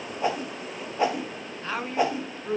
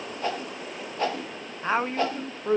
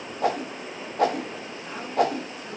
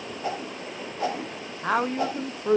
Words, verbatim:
How are you?